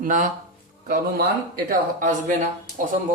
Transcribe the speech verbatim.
না, কোনো মান এটা আসবে না, অসম্ভব।